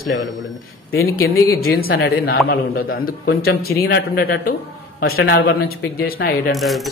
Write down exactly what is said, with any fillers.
Available ఉంది. దీని కిందికి జీన్స్ అనేది నార్మల్ ఉండదు, అందుకు కొంచెం చిరిగినట్టు ఉండేటట్టు మస్టర్డ్ హార్బర్ నుంచి పిక్ చేసిన ఎయిట్ హండ్రెడ్ రూపీస్